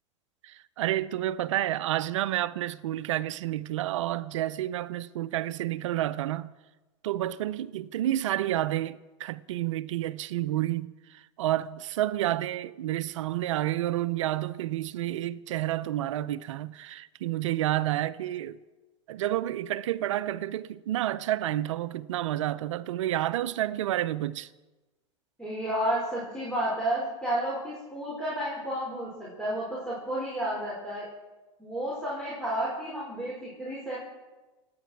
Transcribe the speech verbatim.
अरे तुम्हें पता है, आज ना मैं अपने स्कूल के आगे से निकला, और जैसे ही मैं अपने स्कूल के आगे से निकल रहा था ना, तो बचपन की इतनी सारी यादें, खट्टी मीठी अच्छी बुरी, और सब यादें मेरे सामने आ गई। और उन यादों के बीच में एक चेहरा तुम्हारा भी था, कि मुझे याद आया कि जब हम इकट्ठे पढ़ा करते थे कितना अच्छा टाइम था वो, कितना मजा आता था। तुम्हें याद है उस टाइम के बारे में कुछ? यार सच्ची बात है। कह लो कि स्कूल का टाइम कौन भूल सकता है, वो तो सबको ही याद रहता है। वो समय था कि हम बेफिक्री से